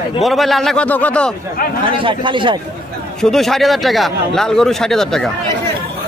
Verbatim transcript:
বড় ভাই লালটা কত কত? শুধু ষাট হাজার টাকা, লাল গরু ষাট হাজার টাকা।